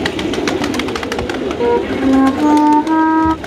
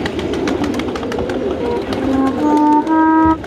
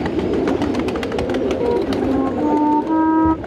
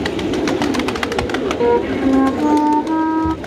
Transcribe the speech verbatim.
(no speech)